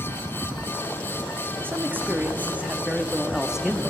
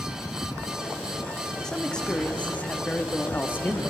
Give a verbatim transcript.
Some experiences have very little else in them.